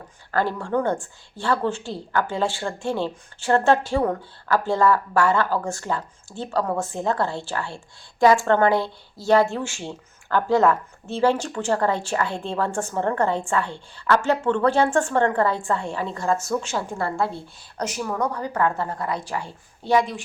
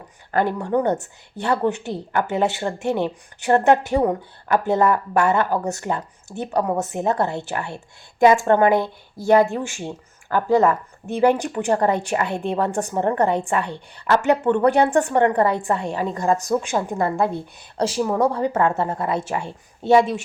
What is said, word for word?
आणि म्हणूनच ह्या गोष्टी आपल्याला श्रद्धेने श्रद्धा ठेवून आपल्याला बारा ऑगस्टला दीप अमावस्येला करायच्या आहेत. त्याचप्रमाणे या दिवशी आपल्याला दिव्यांची पूजा करायची आहे, देवांचं स्मरण करायचं आहे, आपल्या पूर्वजांचं स्मरण करायचं आहे आणि घरात सुख शांती नांदावी अशी मनोभावे प्रार्थना करायची आहे. या दिवशी